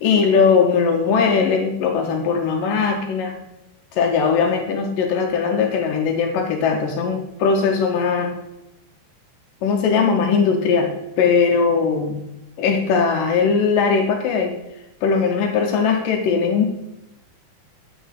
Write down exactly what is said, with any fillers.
y lo, me lo muelen, lo pasan por una máquina. O sea, ya obviamente no, yo te la estoy hablando de que la venden ya empaquetada, entonces es un proceso más, ¿cómo se llama? Más industrial. Pero está el, la arepa que hay, por lo menos hay personas que tienen